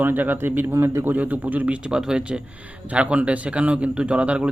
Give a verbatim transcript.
অনেক জায়গাতে বীরভূমের দিকেও যেহেতু প্রচুর বৃষ্টিপাত হয়েছে ঝাড়খণ্ডে, সেখানেও কিন্তু জলাধারগুলো